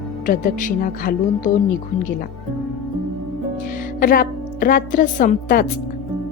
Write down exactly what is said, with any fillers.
प्रदक्षिणा घालून तो निघून गेला. रा रात्र संपताच